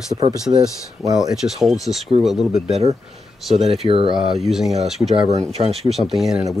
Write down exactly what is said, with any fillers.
What's the purpose of this? Well, it just holds the screw a little bit better, so that if you're uh, using a screwdriver and trying to screw something in and a